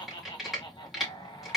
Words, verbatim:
(no speech)